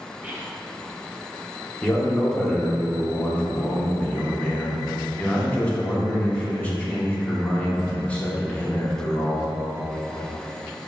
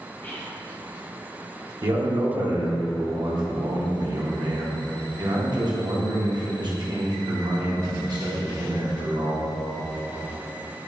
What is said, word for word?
The other co-editor of the wonderful Bone, a young man. And I'm just wondering if it has changed your mind and accepted him after all.